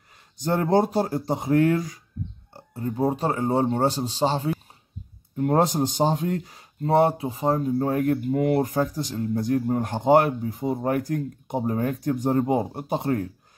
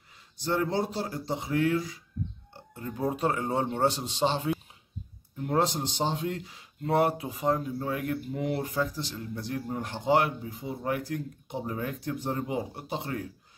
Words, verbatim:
ذا ريبورتر التقرير، ريبورتر اللي هو المراسل الصحفي، المراسل الصحفي not to find انه يجد more facts المزيد من الحقائق before writing قبل ما يكتب ذا ريبورت التقرير.